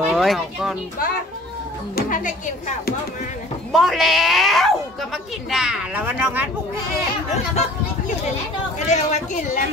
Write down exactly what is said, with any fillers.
เอ้ยก่อนถ้าได้กินข้าวบ่มาเลยบ่แล้วก็มากินด่าแล้ววันน้องงานพวกแกก็ได้เอามากินแล้ว